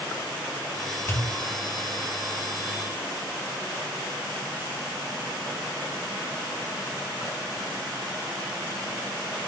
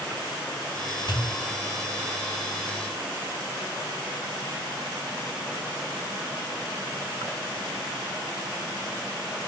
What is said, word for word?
(no speech)